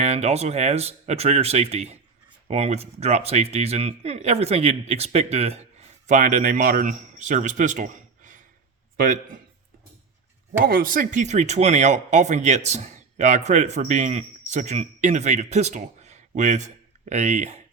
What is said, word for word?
and also has a trigger safety, along with drop safeties and everything you'd expect to find in a modern service pistol. But while the SIG P three twenty often gets uh, credit for being such an innovative pistol with a